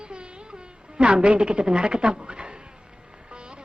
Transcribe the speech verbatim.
நான் வேண்டிக்கிட்டது நடக்கத்தான் போகுது.